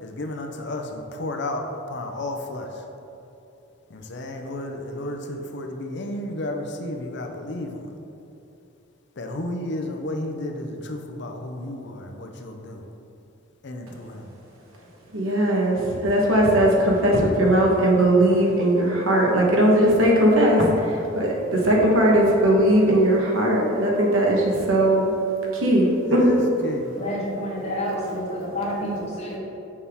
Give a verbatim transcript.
is given unto us and poured out upon all flesh. You know what I'm saying? In order, in order to, for it to be in you, you gotta receive it, you gotta believe him. That who he is and what he did is the truth about who you are and what you'll do in and through him. Yes, and that's why it says confess with your mouth and believe in your heart. Like, it don't just say confess, but the second part is believe in your heart. And I think that is just so key. It is key.